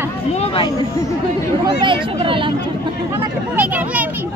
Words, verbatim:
mobile mobile शुक्राला आमच्या